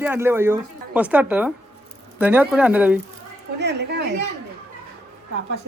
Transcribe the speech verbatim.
आणले बाई मस्त वाटतं. धन्यवाद. कोणी आणले रवी? कोणी आणले काय?